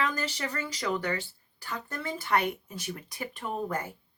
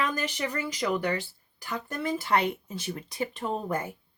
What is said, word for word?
around their shivering shoulders, tuck them in tight, and she would tiptoe away.